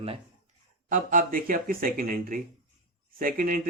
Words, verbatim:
है। अब आप देखिए आपकी सेकंड एंट्री, सेकंड एंट्री